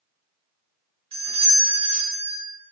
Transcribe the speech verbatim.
(no speech)